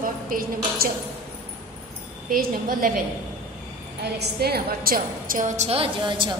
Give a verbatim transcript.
about page number ch. Page number eleven. I will explain about ch. Ch, ch, j, ch.